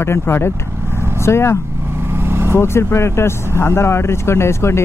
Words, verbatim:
Important product. So yeah, ఫోక్సిల్ protectors అందరూ order ఇచ్చుకోండి, వేసుకోండి.